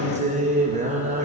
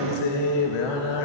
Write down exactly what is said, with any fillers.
Savior